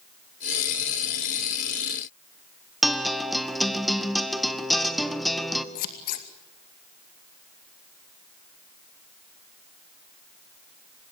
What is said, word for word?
(no speech)